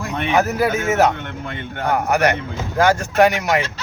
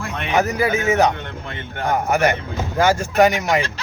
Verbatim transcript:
അതിന്റെ അടിയിൽ ഇതാ, അതെ, രാജസ്ഥാനി മയിൽ.